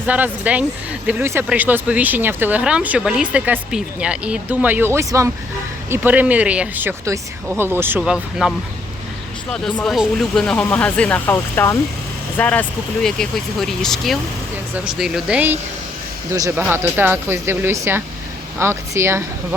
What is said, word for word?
Зараз в день, дивлюся, прийшло сповіщення в Телеграм, що балістика з півдня. І думаю, ось вам і перемир'я, що хтось оголошував нам. Йшла до свого улюбленого магазина «Халктан». Зараз куплю якихось горішків. Як завжди, людей дуже багато. Так, ось дивлюся, акція.